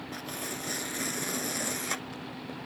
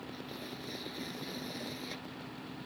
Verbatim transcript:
(no speech)